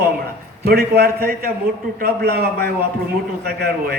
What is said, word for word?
હમણાં થોડીક વાર થઈ ત્યાં મોટું ટબ લાવવામાં આવ્યું, આપણું મોટું તગારું હોય